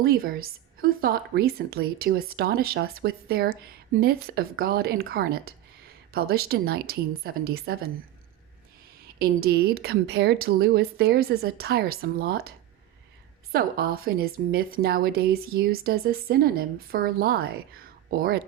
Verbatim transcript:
believers who thought recently to astonish us with their Myth of God Incarnate, published in nineteen seventy-seven. Indeed, compared to Lewis, theirs is a tiresome lot. So often is myth nowadays used as a synonym for lie or a